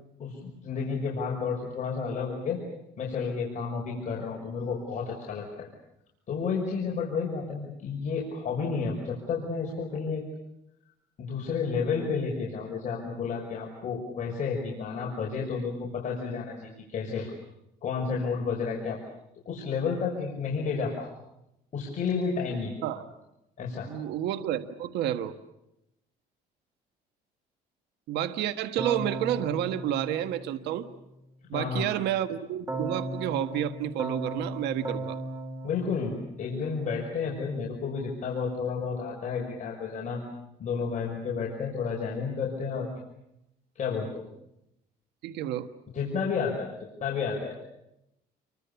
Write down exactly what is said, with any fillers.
उस जिंदगी के भाग दौड़ से थोड़ा सा अलग होके मैं चल के काम अभी कर रहा हूँ, तो मेरे को बहुत अच्छा लगता है। तो वो एक चीज है, बट वही बात है ना कि ये हॉबी नहीं है। अब जब तक मैं इसको कहीं एक दूसरे लेवल पे लेके जाऊं, जैसे आपने बोला कि आपको वैसे है कि गाना बजे तो लोगों को पता चल जाना चाहिए कि कैसे, कौन सा नोट बज रहा है क्या, तो उस लेवल तक एक नहीं ले जा पाऊंगा, उसके लिए भी टाइम हाँ, लगेगा। ऐसा। वो वो तो है, वो तो है ब्रो। बाकी यार चलो, मेरे को ना घर वाले बुला रहे हैं, मैं चलता हूँ। हाँ बाकी यार हाँ, मैं अब दूंगा आपको कि हॉबी अपनी फॉलो करना, मैं भी करूँगा। बिल्कुल। एक दिन बैठते हैं, फिर मेरे को भी जितना बहुत थोड़ा बहुत आता है गिटार बजाना, दोनों भाई मिलके बैठते हैं, थोड़ा जैमिंग करते हैं, और क्या। क्या बोलते हो? ठीक है ब्रो। जितना भी आता है, जितना भी आता है।